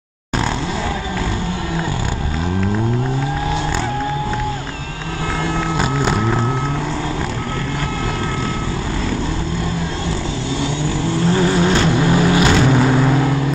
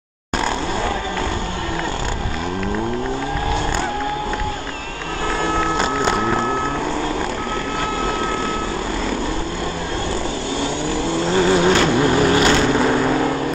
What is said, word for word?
(no speech)